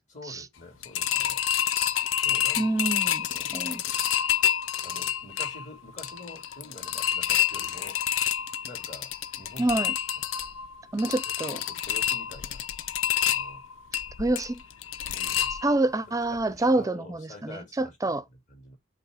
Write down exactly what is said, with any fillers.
そうですね、そうですね。うん。ええあの昔ふ昔の運河の街中っていうよりもなんか日本はい。あ、もうちょっと、豊洲みたいな豊洲あの、サウ、ああ、ザウドの方ですかね。ちょっと、